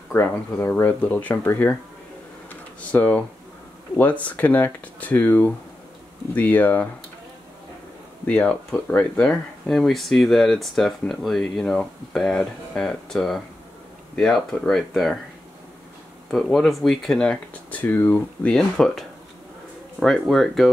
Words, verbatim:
ground with our red little jumper here. So let's connect to the uh, the output right there, and we see that it's definitely, you know, bad at uh, the output right there. But what if we connect to the input, right where it goes